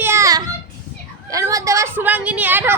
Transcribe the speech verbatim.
এর মধ্যে আবার শুভাঙ্গিনী অ্যাড